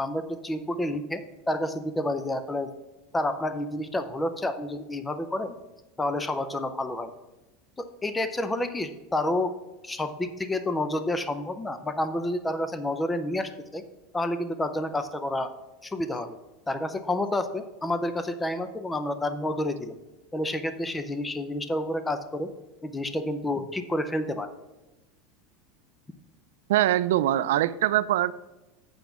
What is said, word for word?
আমরা একটা চিরকুটে লিখে তার কাছে দিতে পারি যে আসলে স্যার আপনার এই জিনিসটা ভুল হচ্ছে, আপনি যদি এইভাবে করেন তাহলে সবার জন্য ভালো হয়। তো এই টাইপসের হলে কি তারও সব দিক থেকে তো নজর দেওয়া সম্ভব না, বাট আমরা যদি তার কাছে নজরে নিয়ে আসতে চাই তাহলে কিন্তু তার জন্য কাজটা করা সুবিধা হবে। তার কাছে ক্ষমতা আছে, আমাদের কাছে টাইম আছে, এবং আমরা তার নজরে দিলাম, তাহলে সেক্ষেত্রে সে জিনিস সেই জিনিসটার উপরে কাজ করে এই জিনিসটা কিন্তু ঠিক করে ফেলতে পারে। হ্যাঁ একদম। আর আরেকটা ব্যাপার,